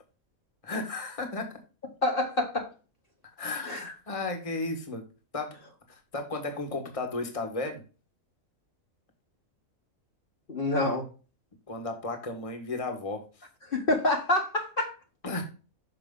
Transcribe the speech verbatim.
Ai, que isso, mano. Sabe, sabe quando é que um computador está velho? Não. Quando a placa-mãe vira avó.